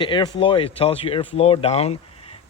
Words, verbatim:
airflow, it tells you airflow down